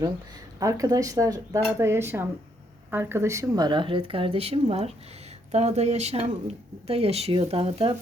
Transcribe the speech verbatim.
Arkadaşlar, dağda yaşam arkadaşım var, Ahret kardeşim var. Dağda yaşamda yaşıyor, dağda.